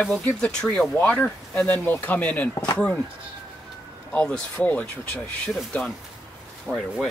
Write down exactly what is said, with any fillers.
We'll give the tree a water, and then we'll come in and prune all this foliage, which I should have done right away.